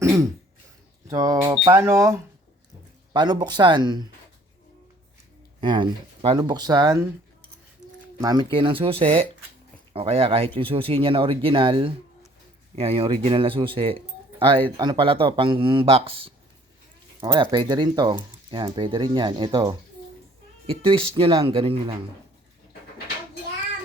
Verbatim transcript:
So, paano paano buksan? Ayan, paano buksan? Mamit kayo ng susi. O kaya kahit yung susi niya na original. Yan, yung original na susi. Ah, ano pala to? Pang box. O kaya, pwede rin to. Yan, pwede rin yan. Ito. I-twist nyo lang. Ganun nyo lang.